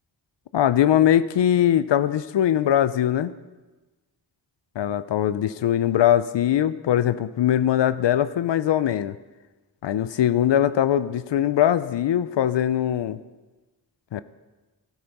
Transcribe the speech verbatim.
Ah, a Dilma meio que tava destruindo o Brasil, né? Ela tava destruindo o Brasil. Por exemplo, o primeiro mandato dela foi mais ou menos. Aí no segundo ela tava destruindo o Brasil, fazendo.